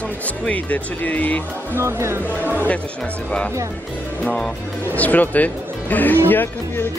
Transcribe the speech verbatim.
Są squidy, czyli... No wiem. Jak to się nazywa? Wiem. No. Szproty. Jaka wielka.